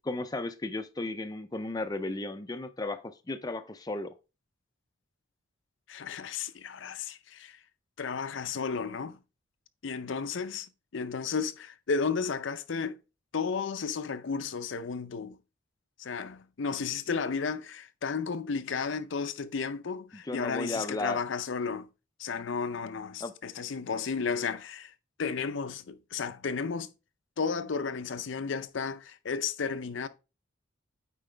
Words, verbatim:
¿Cómo sabes que yo estoy en un- con una rebelión? Yo no trabajo, yo trabajo solo. Sí, ahora sí. Trabaja solo, ¿no? Y entonces, y entonces, ¿de dónde sacaste todos esos recursos según tú? O sea, nos hiciste la vida tan complicada en todo este tiempo Yo y no ahora voy a dices que hablar. trabajas solo. O sea, no, no, no, es- Ah, esto es imposible. O sea, tenemos, o sea, tenemos toda tu organización ya está exterminada.